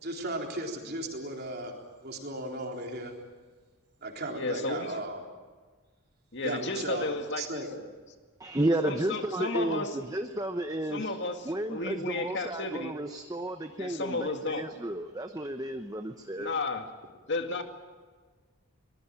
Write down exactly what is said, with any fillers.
Just trying to catch the gist of what uh what's going on in here. I kind of yeah, so got, uh, yeah, the gist of it was like this. Yeah, the gist of it is the gist of it is some of us when is the Most High going to restore the kingdom back to Israel? That's what it is, brother. Nah, there's not.